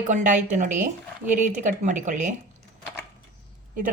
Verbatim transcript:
ಮಾಡಿಕೊಂಡಾಯಿತು ನೋಡಿ. ಈ ರೀತಿ ಕಟ್ ಮಾಡಿಕೊಳ್ಳಿ.